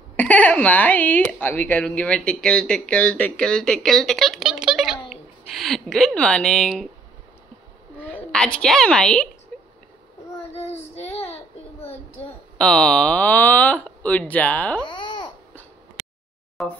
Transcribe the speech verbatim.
माही अभी करूंगी मैं tackle tackle tackle tackle tackle tackle. Good morning. आज क्या है माही? ओह, उठ जाओ।